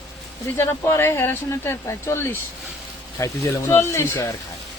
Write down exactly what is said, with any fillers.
যারা পরে হেরা শোনা টের পায় চল্লিশ খাইতে গেলে চল্লিশ আর খায়